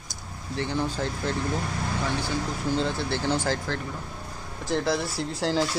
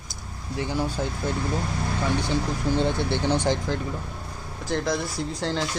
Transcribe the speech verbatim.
দেখে নাও side ফাইডগুলো, condition খুব সুন্দর আছে, দেখে নাও সাইড ফাইডগুলো। আচ্ছা এটা আছে সিবি সাইন আছে,